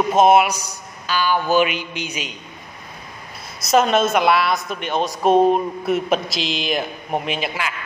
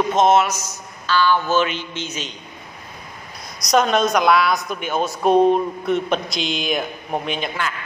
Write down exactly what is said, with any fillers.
Pupils are very busy. So, no, the last studio school, cứ bật chì một miền nhạc nạc.